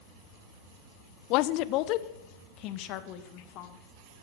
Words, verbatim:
Wasn't it bolted? Came sharply from the phone.